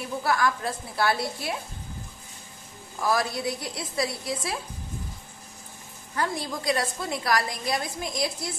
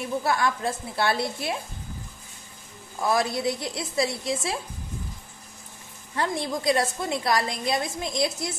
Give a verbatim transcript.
नींबू का आप रस निकाल लीजिए और ये देखिए इस तरीके से हम नींबू के रस को निकाल लेंगे। अब इसमें एक चीज